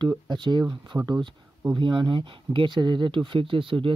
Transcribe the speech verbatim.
to achieve photos अभियान है। Get suggested to fix studio